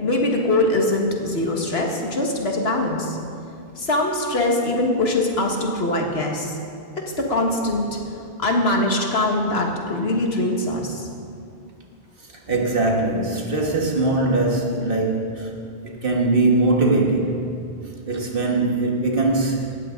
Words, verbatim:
Maybe the goal isn't zero stress, just better balance. Some stress even pushes us to grow, I guess. It's the constant, unmanaged kind that really drains us. Exactly. Stress is small dust, like it can be motivating. It's when it becomes